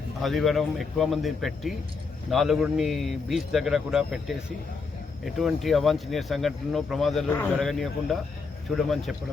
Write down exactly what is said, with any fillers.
ఆదివారం ఎక్కువ మందిని పెట్టి నాలుగురిని బీచ్ దగ్గర కూడా పెట్టేసి ఎటువంటి అవాంఛనీయ సంఘటనలు ప్రమాదాలు జరగనీయకుండా చూడమని చెప్పడం